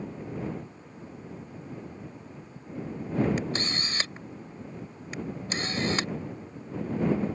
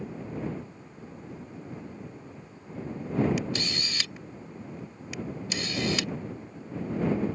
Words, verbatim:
(no speech)